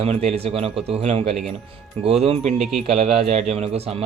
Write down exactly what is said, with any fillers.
తెలుసుకొన కుతూహలం కలిగెను. గోధుమ పిండికి కలరా జాడ్యమునకు సంబంధం